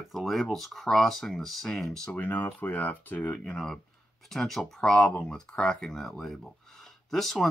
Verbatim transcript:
if the label's crossing the seam, so we know if we have to, you know, a potential problem with cracking that label. This one